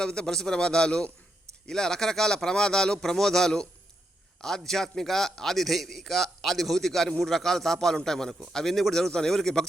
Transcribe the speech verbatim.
Bus ప్రమాదాలు, ఇలా రకరకాల ప్రమాదాలు, ప్రమోదాలు, ఆధ్యాత్మిక, ఆది దైవిక, ఆది భౌతిక అని మూడు రకాల తాపాలు ఉంటాయి మనకు. అవన్నీ కూడా జరుగుతున్నాయి. ఎవరికి? భక్తులు